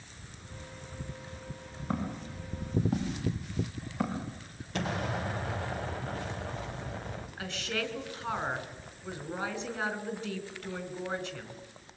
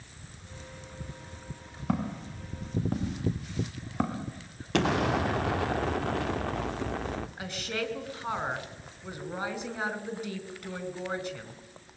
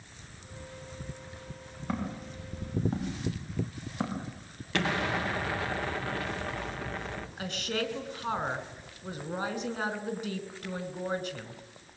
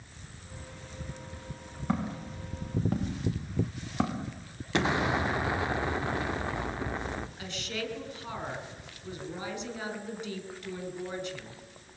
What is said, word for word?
A shape of horror was rising out of the deep to engorge him.